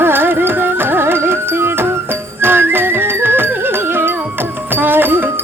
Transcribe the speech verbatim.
ஆறுதல் அழைத்திடும் ஆண்டவனே அப்பா ஆறு